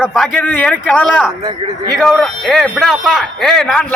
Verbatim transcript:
packet ಏನಕ್ಕೆ ಕೇಳಲ್ಲ ಈಗ ಅವ್ರು ಏ ಬಿಡಪ್ಪ ಏ ನಾನ್